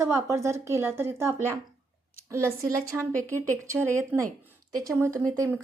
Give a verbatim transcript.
वापर जर केला तर इथं आपल्या लस्सीला छानपैकी टेक्स्चर येत नाही. त्याच्यामुळे तुम्ही ते मिक्स